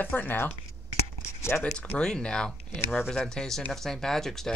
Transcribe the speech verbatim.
different now. Yep, it's green now in representation of Saint Patrick's Day.